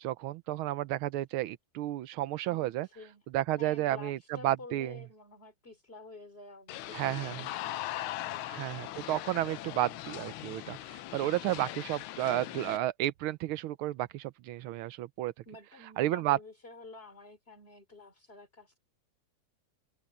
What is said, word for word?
যখন, তখন আমার দেখা যায় যে একটু সমস্যা হয়ে যায়। জি। তো দেখা যায় হ্যাঁ, যে আমি এটা গ্লাভসটা বাদ দিয়ে পড়লে মনে হয় পিছলা হয়ে যায় আঙ্গুল। হ্যাঁ, হ্যাঁ, হ্যাঁ। হ্যাঁ, হ্যাঁ। তো তখন আমি একটু বাদ দিই আরকি ওইটা। আর ওটা ছাড়া বাকি সব আ আ এপ্রন থেকে শুরু করে বাকি সব জিনিস আমি আসলে পরে থাকি। বাট আর ইভেন মা মজার বিষয় হলো আমার এখানে গ্লাভস ছাড়া কাজ